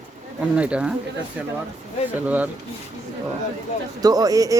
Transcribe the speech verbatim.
অন্য এটা, হ্যাঁ এটা সালোয়ার সালোয়ার। তো